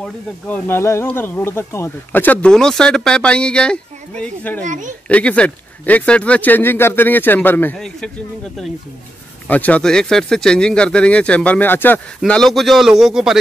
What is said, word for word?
Body तक का नाला है ना उधर रोड तक का वहाँ तक। अच्छा दोनों साइड पाइप आएंगे क्या है? नहीं एक साइड आएंगे। एक ही साइड, एक साइड से चेंजिंग करते रहेंगे चैम्बर में। एक साइड चेंजिंग करते रहेंगे। अच्छा तो एक साइड से चेंजिंग करते रहेंगे चैम्बर में। अच्छा नलों को जो लोगों को